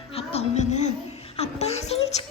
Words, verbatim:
아빠 오면은 아빠 생일 축하